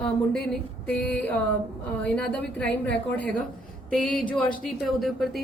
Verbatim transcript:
ਮੁੰਡੇ ਨੇ ਤੇ ਇਹਨਾਂ ਦਾ ਵੀ ਕ੍ਰਾਈਮ ਰਿਕਾਰਡ ਹੈਗਾ ਤੇ ਜੋ ਅਰਸ਼ਦੀਪ ਹੈ ਉਹਦੇ ਉੱਪਰ ਤੇ